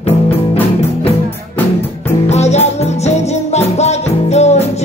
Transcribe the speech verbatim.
I got a little change in my pocket going